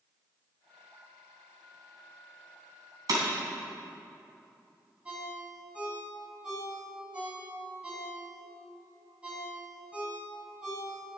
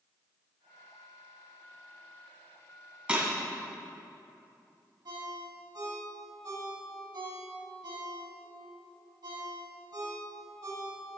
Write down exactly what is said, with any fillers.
(no speech)